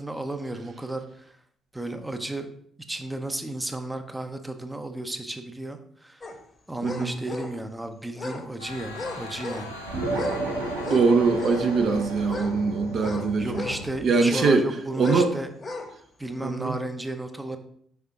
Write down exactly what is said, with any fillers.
alamıyorum. O kadar böyle acı içinde nasıl insanlar kahve tadını alıyor, seçebiliyor. Anlamış değilim yani abi, bildiğin acı ya, acı yani. Doğru, acı biraz ya, onun o derdi de Yok çok. işte Yani içiyorlar, şey yok bunu onu işte bilmem narenciye not alıp